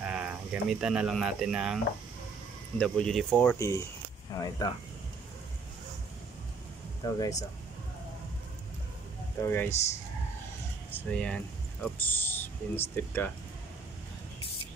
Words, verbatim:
uh, gamitan na lang natin ng W D forty. Oh, ito ito guys, oh. ito guys, so yan, oops, pin step ka.